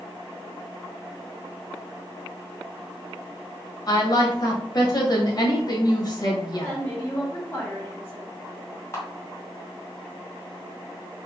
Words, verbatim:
I like that better than anything you've said yet. Then maybe you won't require an answer.